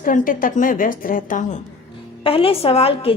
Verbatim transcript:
घंटे तक मैं व्यस्त रहता हूँ। पहले सवाल के